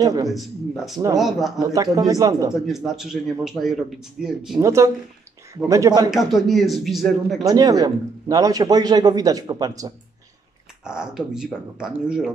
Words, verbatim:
Nie to wiem. jest inna sprawa, no, no ale tak to, to, nie, to, to nie znaczy, że nie można jej robić zdjęć. No to Bo będzie koparka pan... to nie jest wizerunek. No człowieka. Nie wiem, no ale on się boi, że go widać w koparce. A to widzi pan, bo pan już robi.